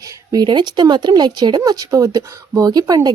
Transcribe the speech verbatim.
Video నచ్చితే మాత్రం like చేయడం మర్చిపోవద్దు. భోగి పండుగ